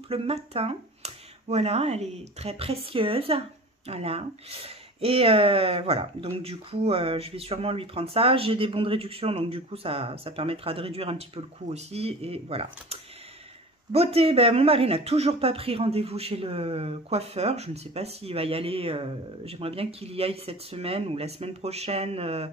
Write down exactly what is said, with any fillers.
le matin. Voilà, elle est très précieuse. Voilà. Et euh, voilà, donc du coup, euh, je vais sûrement lui prendre ça. J'ai des bons de réduction, donc du coup, ça, ça permettra de réduire un petit peu le coût aussi. Et voilà. Beauté, ben, mon mari n'a toujours pas pris rendez-vous chez le coiffeur. Je ne sais pas s'il va y aller. Euh, J'aimerais bien qu'il y aille cette semaine ou la semaine prochaine. Euh,